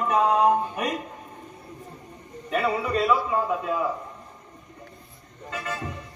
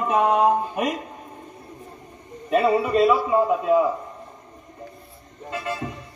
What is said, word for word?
है त्याने उंडू गेलोच ना तात्या